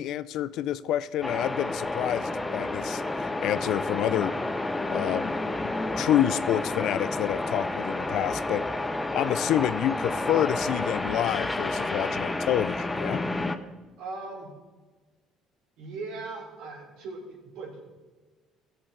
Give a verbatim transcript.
answer to this question, and I've been surprised by this answer from other um, true sports fanatics that I've talked with in the past, but I'm assuming you prefer to see them live versus watching on television, yeah? Um, yeah, I, to, but